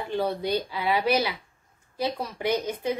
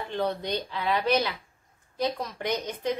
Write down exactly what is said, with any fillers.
lo de Arabella, que compré este